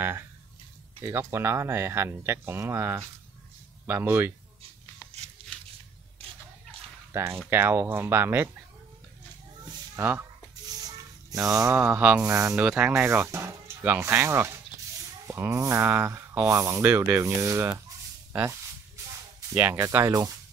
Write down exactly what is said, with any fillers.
À, cái gốc của nó này hành chắc cũng uh, ba mươi, tàn cao ba mét đó. Nó hơn uh, nửa tháng nay rồi, gần tháng rồi, vẫn uh, hoa vẫn đều đều như uh, đấy, vàng cả cây luôn.